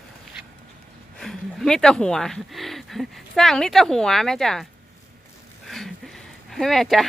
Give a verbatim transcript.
มิตรหัวสร้างมิตรหัวแม่จ้ะแม่จ้ะ